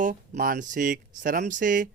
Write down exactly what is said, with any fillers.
मानसिक श्रम से